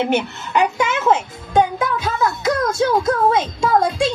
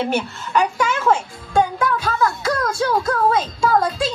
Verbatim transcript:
面，而待会等到他们各就各位，到了定。